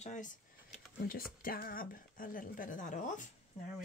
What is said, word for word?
We'll just dab a little bit of that off. There we